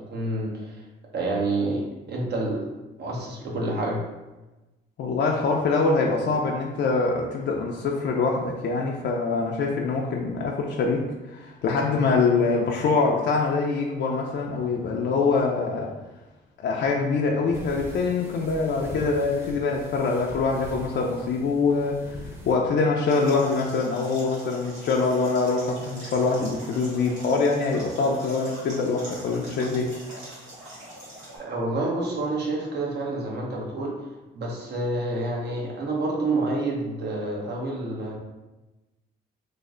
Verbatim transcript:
تكون يعني انت المؤسس لكل حاجة. والله الحوار في الأول هيبقى صعب إن أنت تبدأ من الصفر لوحدك يعني، فأنا شايف إن ممكن آخد شريك لحد ما المشروع بتاعنا ده يكبر مثلا، أو يبقى اللي هو حاجة كبيرة قوي. فبالتالي ممكن بقى بعد كده بقى نبتدي بقى نتفرق بقى، كل واحد ياخد مثلا نصيبه و- وابتدي انا اشتغل لوحدي مثلا، او هو مثلا يشتغل لوحده وانا اروح اشتغل لوحدي بالفلوس دي. الحوار يعني هيبقى صعب في الوقت تبدأ لوحدك، ولا انت شايف ايه؟ والله بص، هو انا شايف كده فعلا زي ما انت بتقول. بس آه، يعني انا برضو مؤيد آه، اوي